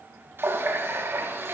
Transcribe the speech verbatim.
(no speech)